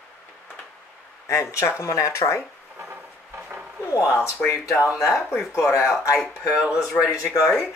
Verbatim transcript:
and chuck them on our tray. Once we've done that, we've got our eight perlers ready to go.